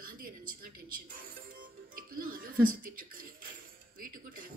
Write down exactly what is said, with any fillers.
காந்தியை நினைச்சுதான் டென்ஷன். இப்பெல்லாம் அலோவா சுத்திட்டு இருக்காரு. வீட்டுக்கும் டைம்